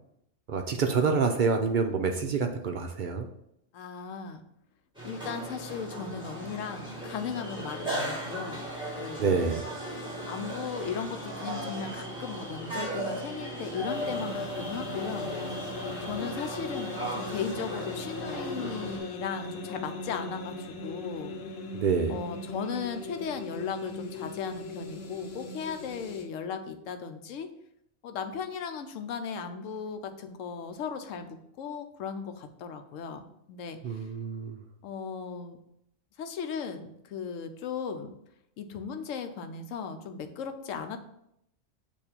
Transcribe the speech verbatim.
어 직접 전화를 하세요? 아니면 뭐 메시지 같은 걸로 하세요? 아. 일단 사실 저는 언니랑 가능하면 말을 안 하고요. 그 네. 안부 이런 것도 그냥 정말 가끔 뭐 명절 때나 생일 때 이런 때만 가끔 하고요. 저는 사실은 좀 개인적으로 시누이랑 좀 잘 맞지 않아 가지고 네. 어 저는 최대한 연락을 좀 자제하는 편이고 꼭 해야 될 연락이 있다든지 어 남편이랑은 중간에 안부 같은 거 서로 잘 묻고 그러는 것 같더라고요. 근데 음. 어 사실은 그 좀 이 돈 문제에 관해서 좀 매끄럽지 않았